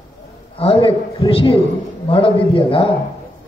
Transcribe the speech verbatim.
ಆದರೆ ಕೃಷಿ ಮಾಡೋದಿದೆಯಲ್ಲ